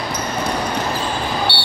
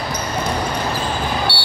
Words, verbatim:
(no speech)